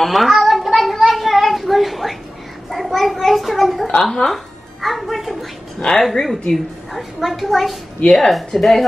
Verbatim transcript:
Mama? Uh-huh. I agree with you. Yeah, today.